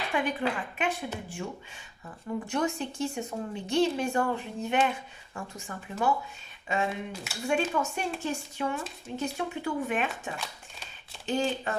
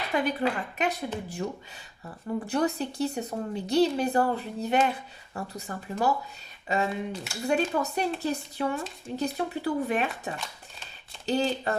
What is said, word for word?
avec l'aura cache de Joe. Donc Joe, c'est qui? Ce sont mes guides, mes anges, l'univers, hein, tout simplement. Euh, vous allez penser à une question, une question plutôt ouverte. Et euh,